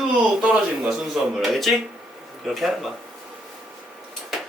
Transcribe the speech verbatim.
쭉 떨어지는 거야, 순수업물. 알겠지? 이렇게 하는 거야.